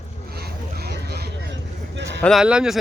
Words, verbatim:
Hani Ali amca